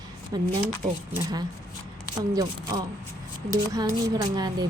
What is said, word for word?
มันแน่นอกนะคะต้องยกออกดูค่ะมีพลังงานเด